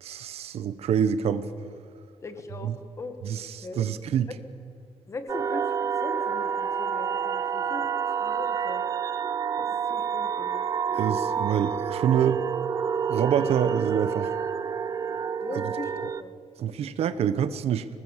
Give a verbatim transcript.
Das ist ein crazy Kampf. Denke ich auch. Oh, Das, okay. das ist Krieg. sechsundfünfzig Prozent sind die zu mir gekommen. Das ist ziemlich gut, finde ich. Es ist, weil ich finde, Roboter sind einfach, Ja, also, viel stärker. sind viel stärker. Die kannst du nicht